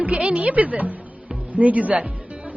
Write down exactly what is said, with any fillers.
Çünkü en iyi biziz. Ne güzel.